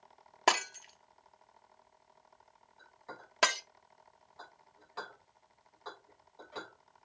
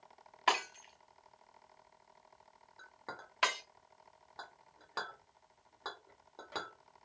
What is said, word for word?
(no speech)